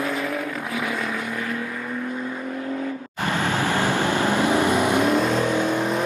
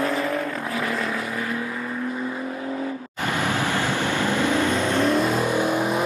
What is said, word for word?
(no speech)